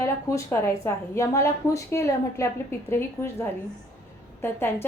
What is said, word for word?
याला खुश करायचं आहे. यमाला खुश केलं म्हटलं आपली पितृही खुश झाली. तर त्यांच्या